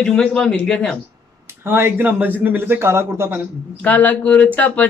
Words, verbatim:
जुम्मे के बाद मिल गए थे हम। हाँ एक दिन हम मस्जिद में मिले थे, काला कुर्ता पहने, काला कुर्ता